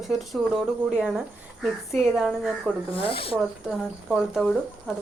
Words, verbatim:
പക്ഷെ ഒരു ചൂടോട് കൂടിയാണ് മിക്സ് ചെയ്താണ് ഞാൻ കൊടുക്കുന്നത്. പുറത്ത് പുറത്തോടും അത്